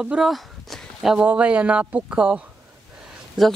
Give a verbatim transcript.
Dobro, evo ovaj je napukao.